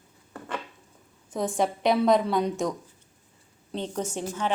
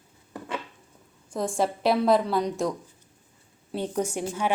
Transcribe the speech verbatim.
so September month మీకు సింహ